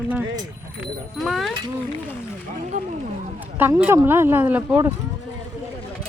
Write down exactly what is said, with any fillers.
தங்கம்லாம் இல்லை அதில் போடு.